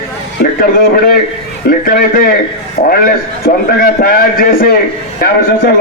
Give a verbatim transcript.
liquor దోపిడీ liquor అయితే వాళ్ళే సొంతంగా తయారు చేసి యాభై సంవత్సరాలు